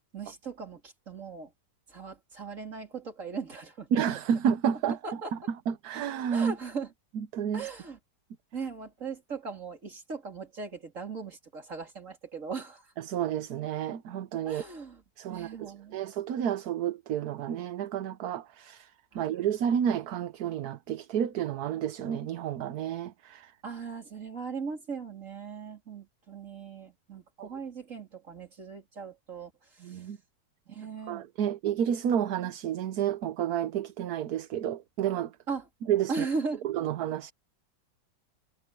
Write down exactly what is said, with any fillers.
虫とかもきっともう 触, 触れない子とかいるんだろうな本当ですね。私とかも石とか持ち上げてダンゴムシとか探してましたけどそうですね、本当にそうなんですよね。外で遊ぶっていうのがね、なかなか、まあ、許されない環境になってきてるっていうのもあるんですよね、日本がね。ああ、それはありますよね。本当に。なんか怖い事件とかね、続いちゃうと。うんなんかね。ね、イギリスのお話全然お伺いできてないんですけど、でも、あ、あれですね、ことの話